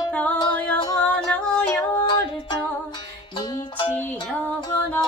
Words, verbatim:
土曜の夜と日曜の